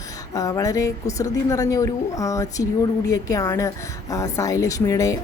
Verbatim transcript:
വളരെ കുസൃതി നിറഞ്ഞ ഒരു ചിരിയോടുകൂടിയൊക്കെയാണ് സായി ലക്ഷ്മിയുടെ